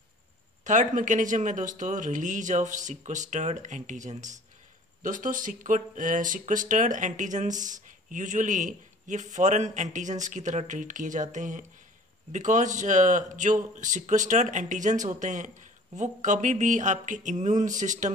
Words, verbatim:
Third mechanism है दोस्तों release of सिक्वेस्टर्ड antigens. दोस्तों सिक्वेस्टर्ड एंटीजेंस यूजुअली ये फॉरेन एंटीजेंस की तरह ट्रीट किए जाते हैं, बिकॉज uh, जो सिक्वेस्टर्ड एंटीजेंस होते हैं वो कभी भी आपके इम्यून सिस्टम